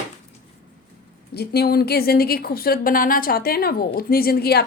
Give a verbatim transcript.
जितनी उनकी ज़िंदगी खूबसूरत बनाना चाहते हैं ना वो, उतनी ज़िंदगी आप